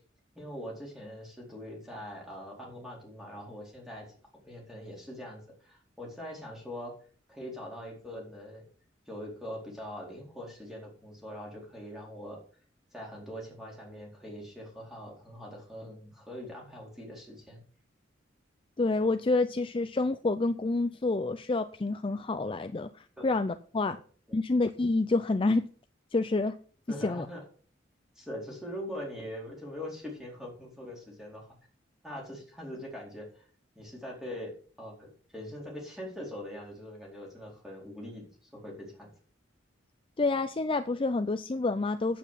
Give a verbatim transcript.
因为我之前是读于在呃半工半读嘛，然后我现在后面可能也是这样子。我就在想说，可以找到一个能有一个比较灵活时间的工作，然后就可以让我在很多情况下面可以去很好很好的很合理的安排我自己的时间。对，我觉得其实生活跟工作是要平衡好来的，不然的话，人生的意义就很难，就是不行了。是，只是如果你就没有去平衡工作跟时间的话，那这看着就感觉你是在被呃人生在被牵着走的样子，这种感觉我真的很无力，就是会被这样子。对呀，现在不是有很多新闻吗？都